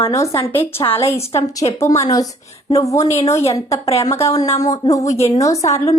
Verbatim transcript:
మనోజ్ అంటే చాలా ఇష్టం. చెప్పు మనోజ్, నువ్వు నేను ఎంత ప్రేమగా ఉన్నామో నువ్వు ఎన్నోసార్లు